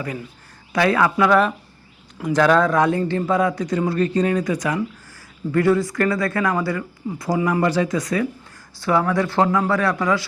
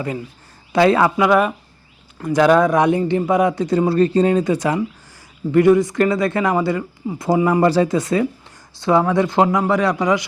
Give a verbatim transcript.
পাবেন। তাই আপনারা যারা রানিং ডিম পাড়া তিতির মুরগি কিনে নিতে চান, ভিডিওর স্ক্রিনে দেখেন আমাদের ফোন নাম্বার যাইতেছে। সো আমাদের ফোন নাম্বারে আপনারা